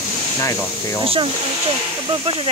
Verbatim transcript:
哪一个？这个？上，这不不是这。